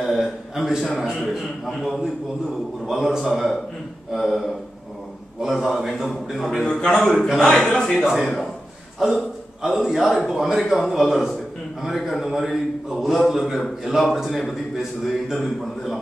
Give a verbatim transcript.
Ambition and aspiration. நம்ம வந்து இப்போ வந்து ஒரு வல்லரசாக வளர்தாக வேண்டும் அப்படின்னு ஒரு கனவு இதெல்லாம் செய்யலாம். அது அது வந்து யார் இப்போ அமெரிக்கா வந்து வல்லரசு, அமெரிக்கா இந்த மாதிரி உலகத்துல இருக்கிற எல்லா பிரச்சனையை பத்தி பேசுது, இன்டர்வியூ பண்ணுது எல்லாம்